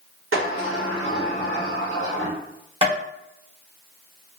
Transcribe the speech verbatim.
(no speech)